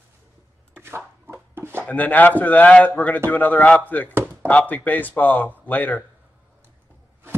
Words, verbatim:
And then after that, we're going to do another optic, optic baseball later.